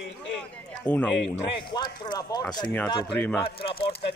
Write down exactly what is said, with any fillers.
uno a uno. Ha segnato prima